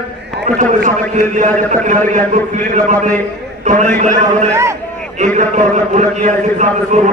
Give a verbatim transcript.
कठोर समय खेल दिया जब तक खिलाड़ी को क्लीन करवाते दोनों ही बल्लेबाजों ने एक रन और पूरा किया। इसके साथ स्कोर